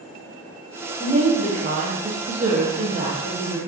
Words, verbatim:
Many of the tribes was preserved in natural